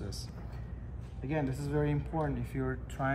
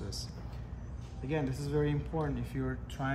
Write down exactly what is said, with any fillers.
Again, this is very important if you're trying